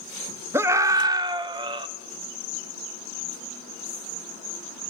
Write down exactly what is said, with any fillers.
(no speech)